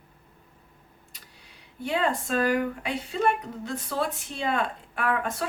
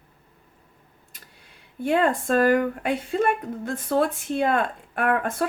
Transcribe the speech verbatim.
Yeah, so I feel like the thoughts here are a sort